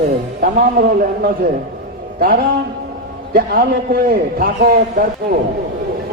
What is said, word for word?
તમામ રોલ એમનો છે, કારણ કે આ લોકોએ ઠાકોર દરકો